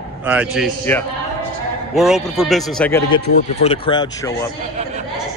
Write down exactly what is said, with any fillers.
All right, geez, yeah. We're open for business. I got to get to work before the crowd show up.